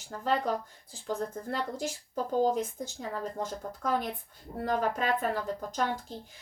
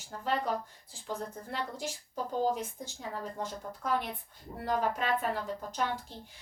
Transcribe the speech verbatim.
coś nowego, coś pozytywnego. Gdzieś po połowie stycznia, nawet może pod koniec, nowa praca, nowe początki.